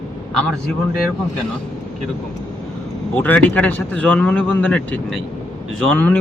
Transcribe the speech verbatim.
আমার জীবনটা এরকম কেন? কিরকম? ভোটার আইডি কার্ডের সাথে জন্ম নিবন্ধনের ঠিক নেই। জন্ম